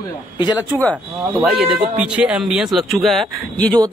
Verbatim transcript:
पीछे लग चुका है। तो भाई ये देखो पीछे एम्बियंस लग चुका है। ये जो